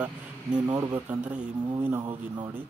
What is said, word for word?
ನೀವು ನೋಡಬೇಕಂದ್ರೆ ಈ ಮೂವಿನ ಹೋಗಿ ನೋಡಿ.